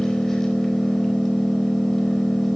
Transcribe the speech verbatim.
(no speech)